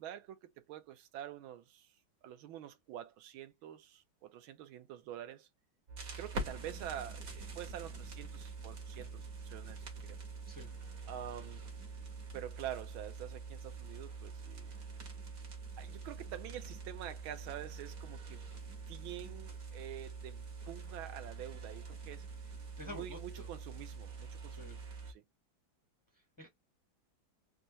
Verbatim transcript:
dar, creo que te puede costar unos, a lo sumo unos cuatrocientos, quinientos dólares. Creo que tal vez a, puede estar en los trescientos y cuatrocientos opciones. Sí. Um, pero claro, o sea, estás aquí en Estados Unidos, pues sí. Yo creo que también el sistema de acá, ¿sabes? Es como que bien eh, te empuja a la deuda. Yo creo que es, es muy, mucho consumismo, mucho consumismo, sí.